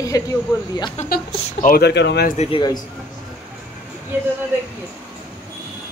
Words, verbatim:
क्यों बोल दिया। और उधर का रोमांस देखिए गाइस, ये दोनों देखिए।